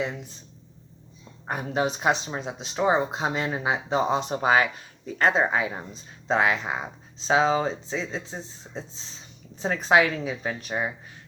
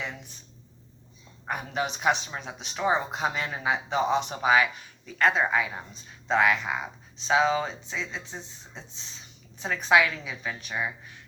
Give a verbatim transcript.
and um, those customers at the store will come in and they'll also buy the other items that I have. So it's it, it's it's it's it's an exciting adventure.